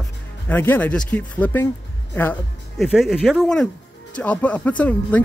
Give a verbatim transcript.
And again, I just keep flipping. Uh, if, it, if you ever want to, I'll put, I'll put some links